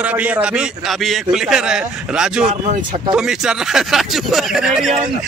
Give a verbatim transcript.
अभी अभी अभी एक प्लेयर है राजू, तुम ही चल रहा है राजू।